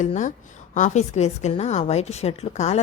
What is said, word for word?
వెళ్ళినా ఆఫీస్కి వేసుకెళ్ళినా ఆ వైట్ షర్ట్లు కాలర్